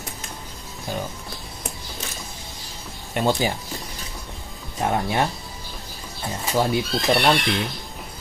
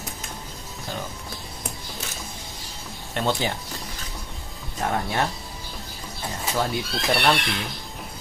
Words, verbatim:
remote-nya. Caranya ya, setelah diputar nanti